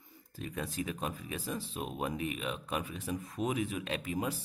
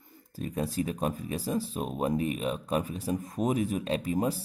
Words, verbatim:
So you can see the configuration. So only uh, configuration four is your epimerge.